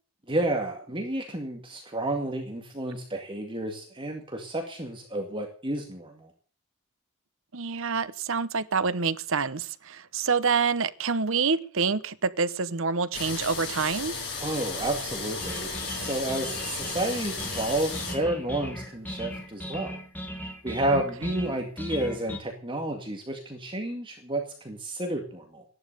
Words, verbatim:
Yeah, media can strongly influence behaviors and perceptions of what is normal. Yeah, it sounds like that would make sense. So then, can we think that this is normal change over time? Oh, absolutely. So, as society evolves, their norms can shift as well. We have new Okay. ideas and technologies which can change what's considered normal.